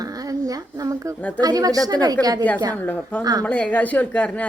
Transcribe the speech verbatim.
അല്ല നമുക്ക് ജീവിതത്തിനൊക്കെ വ്യത്യാസമാണല്ലോ. അപ്പൊ നമ്മൾ ഏകാദശി ഉൾക്കാരനെ